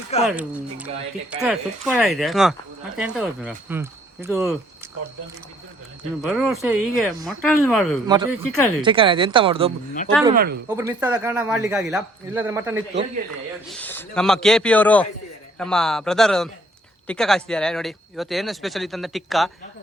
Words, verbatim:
Super ಆಗಿದೆ ಮತ್ತೆ ಎಂತ ಗೊತ್ತಿಲ್ಲ ಇದು ಬರುವ ವರ್ಷ ಹೀಗೆ ಮಟನ್ ಮಾಡುದು ಚಿಕನ್ ಚಿಕನ್ ಆಯ್ತು ಎಂತ ಮಾಡುದು ಒಬ್ರು ಮಿಸ್ ಆದ ಕಾರಣ ಮಾಡ್ಲಿಕ್ಕೆ ಆಗಿಲ್ಲ ಇಲ್ಲದ್ರೆ ಮಟನ್ ಇತ್ತು. ನಮ್ಮ ಕೆ ಪಿ ಅವರು ನಮ್ಮ ಬ್ರದರ್ ಟಿಕ್ಕ ಕಾಯಿಸಿದ್ದಾರೆ ನೋಡಿ. ಇವತ್ತು ಏನು ಸ್ಪೆಷಲ್ ಇತ್ತು ಅಂದ್ರೆ ಟಿಕ್ಕ